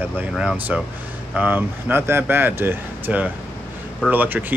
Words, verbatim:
laying around. So um, not that bad to, to put an electric key